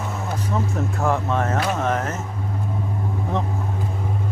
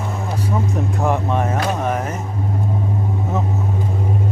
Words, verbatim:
Oh, something caught my eye. Oh.